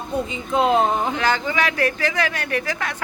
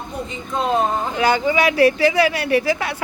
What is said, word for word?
Booking ko. Lagu lah, date tu nak date tak